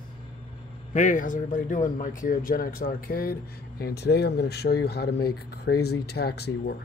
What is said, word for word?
Hey, how's everybody doing? Mike here, Gen X Arcade, and today I'm going to show you how to make Crazy Taxi work.